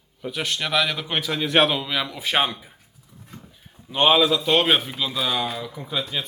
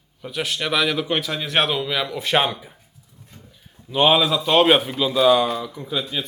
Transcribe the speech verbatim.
Chociaż śniadanie do końca nie zjadłem, bo miałem owsiankę. No ale za to obiad wygląda konkretnie